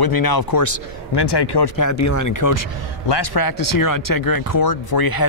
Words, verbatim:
With me now, of course, men's head coach Pat Beilein. And Coach, last practice here on Ted Grant Court before you head